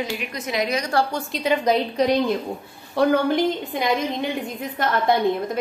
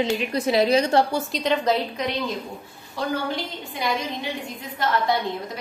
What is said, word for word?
Related कोई scenario आएगा तो आपको उसकी तरफ गाइड करेंगे वो। और नॉर्मली सिनेरियो रीनल डिजीजेस का आता नहीं है, मतलब